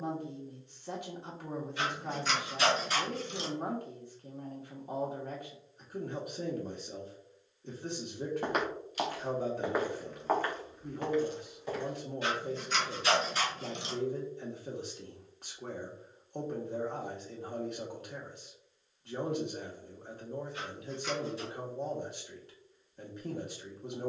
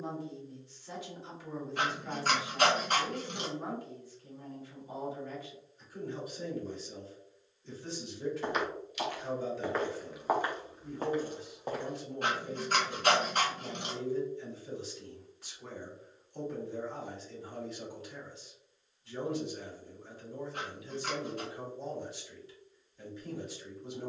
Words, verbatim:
monkey made such an uproar with his cries and shouts, racers and monkeys came running from all directions. I couldn't help saying to myself, if this is victory, how about that other fellow? Behold us, once more face to face, like David and the Philistine. Square opened their eyes in Honeysuckle Terrace. Jones's Avenue at the north end had suddenly become Walnut Street, and Peanut Street was no